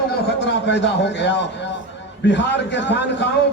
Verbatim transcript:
खतरा पैदा हो गया। बिहार के खानकाहों